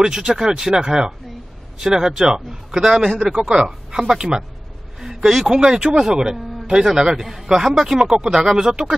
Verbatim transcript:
우리 주차칸을 지나가요. 네. 지나갔죠? 네. 그 다음에 핸들을 꺾어요. 한 바퀴만. 그러니까 이 공간이 좁아서 그래. 음, 더 이상 나갈게. 네. 그 한 바퀴만 꺾고 나가면서 똑같이